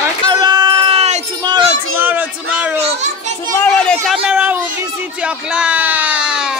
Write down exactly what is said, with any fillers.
Alright, tomorrow, tomorrow, tomorrow, tomorrow the camera will visit your class.